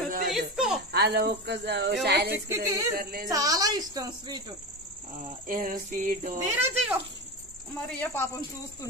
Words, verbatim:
తీసుకో. అలా ఒక్క చాలా ఇష్టం స్వీట్. స్వీట్ మరి పాపం చూస్తుంది.